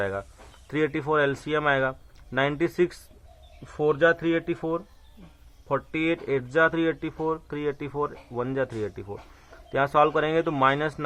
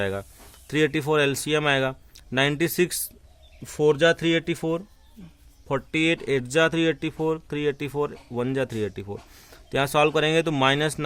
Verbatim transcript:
आएगा, three eighty four LCM आएगा, ninety six four जा three eighty four, forty eight eight जा three eighty four, three eighty four one जा three eighty four. तो यहाँ solve करेंगे तो माइनस